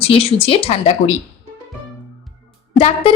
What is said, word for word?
সুচিয়ে সুচিয়ে ঠান্ডা করি। ডাক্তার